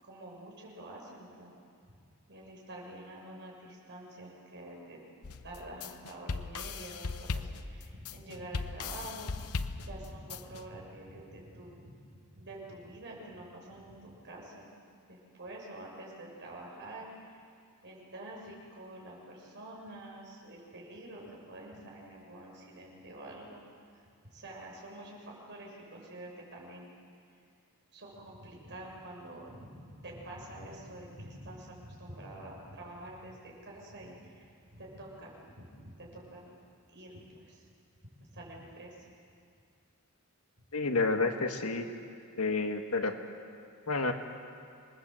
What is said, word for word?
como muchos lo hacen, ¿verdad? Bien estar bien a unas distancias que tardan hasta hora y media, dos horas en llegar al trabajo, ya son cuatro horas de, de, tu, de tu vida que no pasas en tu casa, después o antes de trabajar, el tráfico, las personas, el peligro que puede estar en algún accidente o algo. O sea, son muchos factores que considero que también son complicados cuando te pasa esto de que estás acostumbrado a trabajar desde casa y te toca, te toca ir pues hasta la empresa. Sí, la verdad es que sí, eh, pero bueno,